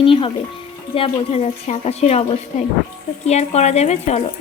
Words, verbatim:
দিনই হবে যা বোঝা যাচ্ছে আকাশের অবস্থায়। তো কি আর করা যাবে, চলো